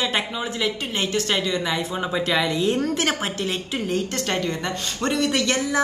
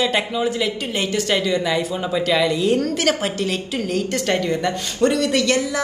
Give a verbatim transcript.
ടെക്നോളജിയിൽ ഏറ്റവും ലേറ്റസ്റ്റ് ആയിട്ട് വരുന്ന ഐഫോണിനെ പറ്റി ആയാലും എന്തിനെ പറ്റിയില്ല ഏറ്റവും ലേറ്റസ്റ്റ് ആയിട്ട് വരുന്ന ഒരുവിധ എല്ലാ